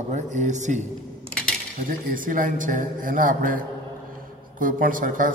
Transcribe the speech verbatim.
એસી જે એસી લાઈન છે એના આપણે કોઈપણ સરખા